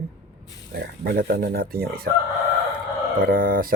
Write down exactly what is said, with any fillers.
Ayan, balatan na natin yung isa para sa